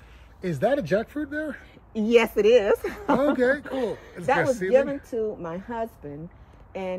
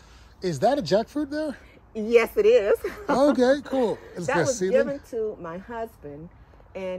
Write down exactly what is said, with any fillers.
Is that a jackfruit there? Yes, it is. Okay, cool. Is that was ceiling? given to my husband, and